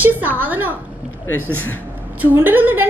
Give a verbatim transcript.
സാധനം ചൂണ്ടലൊന്നും